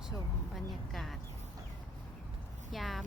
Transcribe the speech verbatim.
ชมบรรยากาศยาม